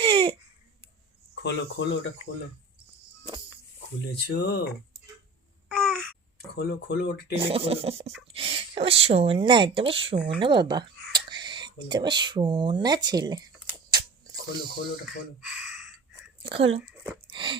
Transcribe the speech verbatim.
खोलो खोलो ওটা खोलो খুলেছো खोलो खोलो ওটা টেনে खोलो আমার সোনা তুমি সোনা বাবা তুমি সোনা ছেলে खोलो खोलो ওটা खोलो खोलो